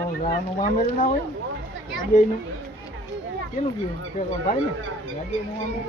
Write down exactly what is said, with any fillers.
આનું મામેરું ના હોય ગેનું કેનું ગયું ભાઈ ને ગેનું મામેરું